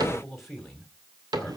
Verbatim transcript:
full of feeling.